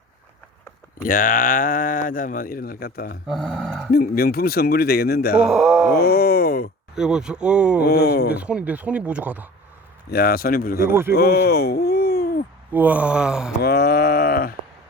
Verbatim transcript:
야, 잠깐만 일어날 것 같다. 아... 명, 명품 선물이 되겠는데. 오. 이거 보십시오. 오, 내 손이 내 손이 부족하다. 야, 손이 부족하다. 이거 보십시오. 오. 와. 와.